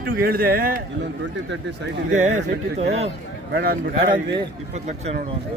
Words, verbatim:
ಹೇಳಿದೆ ಇಲ್ಲೊಂದು twenty thirty site ಇದೆ, ಸೈಟ್ ಇತ್ತು ಬೇಡ ಅಂದ್ಬಿಟ್ಟು ಇಪ್ಪತ್ತು ಲಕ್ಷ ನೋಡುವಂತ